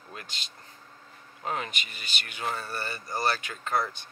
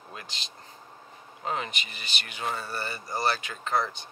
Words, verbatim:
which, why don't you just use one of the electric carts?